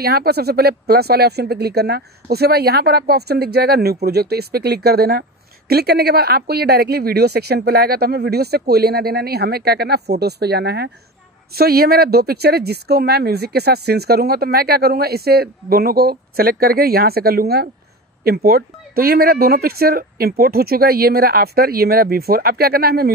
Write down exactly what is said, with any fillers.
यहाँ पर सबसे पहले प्लस वाले ऑप्शन पे क्लिक करना, उसके बाद यहाँ पर आपको ऑप्शन दिख जाएगा न्यू प्रोजेक्ट, तो इस पे क्लिक कर देना। क्लिक करने के बाद आपको ये डायरेक्टली वीडियो सेक्शन पे लाएगा, तो हमें वीडियो से कोई लेना देना नहीं, हमें क्या करना, फोटोज पे जाना है। सो so, ये मेरा दो पिक्चर है जिसको मैं म्यूजिक के साथ सिंस करूंगा, तो मैं क्या करूंगा, इसे दोनों को सेलेक्ट करके यहाँ से कर लूंगा इंपोर्ट। तो ये मेरा दोनों पिक्चर इंपोर्ट हो चुका है, ये मेरा आफ्टर, ये मेरा बिफोर। अब क्या करना है हमें